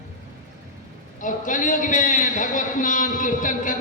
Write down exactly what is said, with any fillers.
और कलयुग में भगवत नाम कीर्तन कर